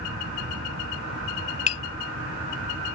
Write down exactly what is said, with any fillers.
(no speech)